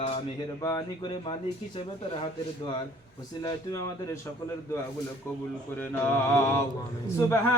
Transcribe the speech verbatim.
মেহেরবানি করে মালিক হিসেবে তার হাতের দোয়ার ওসিলায় তুমি আমাদের সকলের দোয়াগুলো কবুল করে নাও। সুবহান